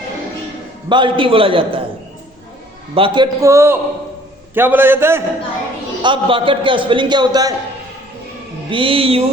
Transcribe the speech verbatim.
बाल्टी बोला जाता है। बकेट को क्या बोला जाता है? अब बकेट का स्पेलिंग क्या होता है? B you